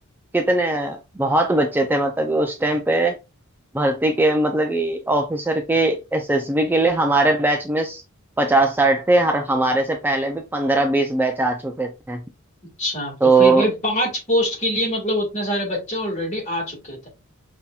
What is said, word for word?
कितने बहुत बच्चे थे, मतलब कि उस टाइम पे भर्ती के, मतलब कि ऑफिसर के, एसएसबी के लिए हमारे बैच में पचास साठ थे, और हमारे से पहले भी पंद्रह बीस बैच आ चुके थे। अच्छा, तो फिर भी तो पांच पोस्ट के लिए मतलब उतने सारे बच्चे ऑलरेडी आ चुके थे।